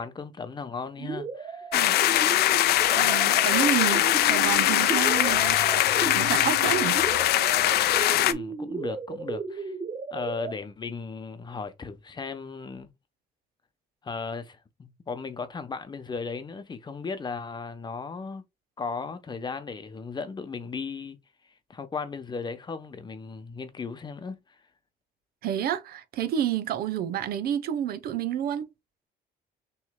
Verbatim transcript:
Quán cơm tấm nào ngon đi ha. Ừ, cũng được, cũng được. Ờ, để mình hỏi thử xem. Ờ, bọn mình có thằng bạn bên dưới đấy nữa thì không biết là nó có thời gian để hướng dẫn tụi mình đi tham quan bên dưới đấy không, để mình nghiên cứu xem nữa. Thế á, thế thì cậu rủ bạn ấy đi chung với tụi mình luôn.